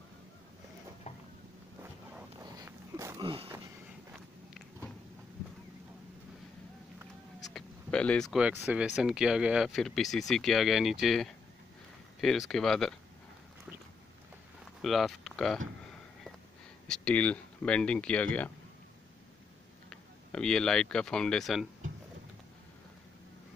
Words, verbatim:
पहले इसको एक्सकेवेशन किया गया, फिर पीसीसी किया गया नीचे, फिर उसके बाद राफ्ट का स्टील बेंडिंग किया गया। अब ये लाइट का फाउंडेशन